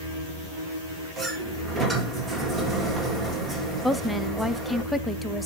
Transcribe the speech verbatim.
Both man and wife came quickly to her